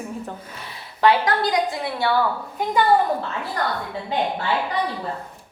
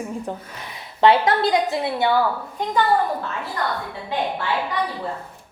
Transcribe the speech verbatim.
증이죠. 말단 비대증은요, 생장호르몬 많이 나왔을 텐데 말단이 뭐야?